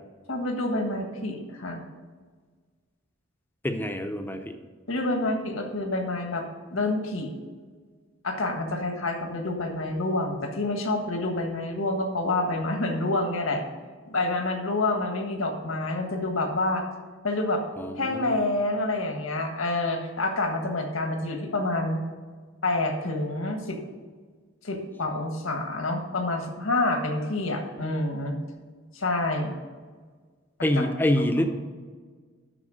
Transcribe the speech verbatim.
ชอบฤดูใบไม้ผลิค่ะเป็นไงฤดูใบไม้ผลิฤดูใบไม้ผลิก็คือใบไม้แบบเริ่มผลิอากาศมันจะคล้ายๆกับฤดูใบไม้ร่วงแต่ที่ไม่ชอบฤดูใบไม้ร่วงก็เพราะว่าใบไม้มันร่วงเนี่ยแหละใบไม้มันร่วงมันไม่มีดอกไม้มันจะดูแบบว่ามันดูแบบแห้งแล้งอะไรอย่างเงี้ยเอออากาศมันจะเหมือนกันมันจะอยู่ที่ประมาณแปดถึงสิบสิบกว่าองศาเนาะประมาณสิบห้าเป็นที่อ่ะอืมใช่ไอไอฤ